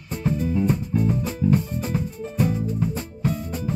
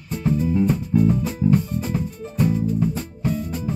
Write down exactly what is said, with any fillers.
(no speech)